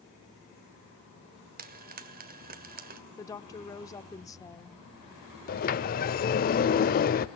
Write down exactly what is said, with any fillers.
The doctor rose up and said,